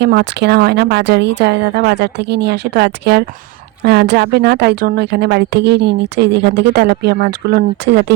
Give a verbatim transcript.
মাছ কেনা হয় না, বাজারেই যায় দাদা, বাজার থেকেই নিয়ে আসে। তো আজকে আর যাবে না, তাই জন্য এখানে বাড়ি থেকেই নিয়ে নিচ্ছে। এই যে এখান থেকে তেলাপিয়া মাছগুলো নিচ্ছে যাতে